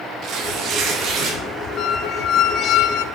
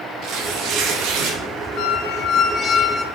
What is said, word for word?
(no speech)